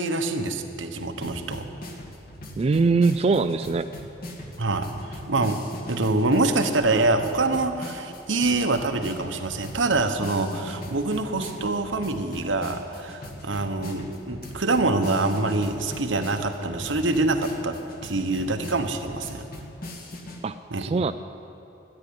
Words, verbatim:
らしいんですって、地元の人。うーん、そうなんですね。はい、まあえっと、もしかしたらいや他の家は食べてるかもしれません。ただその僕のホストファミリーがあの果物があんまり好きじゃなかったので、それで出なかったっていうだけかもしれません。あ、ね、そうなん